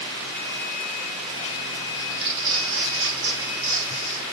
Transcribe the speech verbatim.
(no speech)